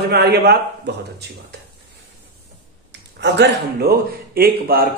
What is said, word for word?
समझ में आ रही है बात? बहुत अच्छी बात है। अगर हम लोग एक बार